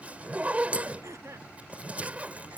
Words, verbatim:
(no speech)